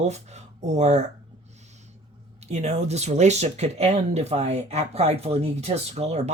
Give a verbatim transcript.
or, you know, this relationship could end if I act prideful and egotistical or